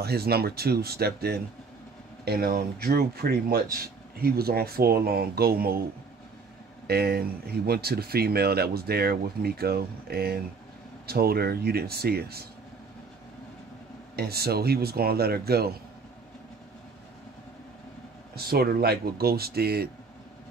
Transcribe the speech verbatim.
his number two stepped in, and um, Drew pretty much, he was on full on go mode, and he went to the female that was there with Miko and told her, you didn't see us. And so he was going to let her go. Sort of like what Ghost did